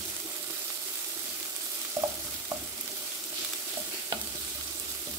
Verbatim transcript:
(no speech)